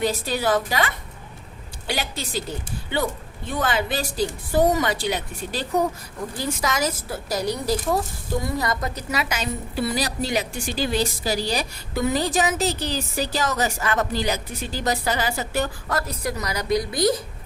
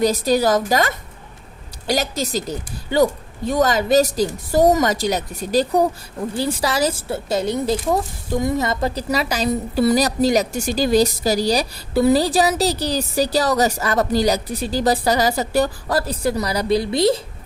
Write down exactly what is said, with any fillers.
wastage of the electricity. Look, you are wasting so much electricity. देखो green star is telling, देखो तुम यहाँ पर कितना टाइम तुमने अपनी इलेक्ट्रिसिटी वेस्ट करी है. तुम नहीं जानते कि इससे क्या होगा. आप अपनी इलेक्ट्रिसिटी बच सका सकते हो और इससे तुम्हारा बिल भी